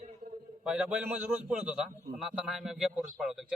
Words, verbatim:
पहिला बैल म्हणजे रोज पळत होता, पण आता नाही, गॅपवरच पळवतो.